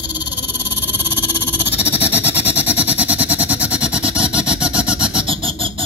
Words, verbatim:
(no speech)